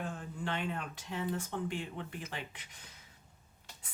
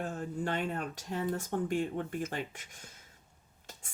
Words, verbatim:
a nine out of ten. This one be would be like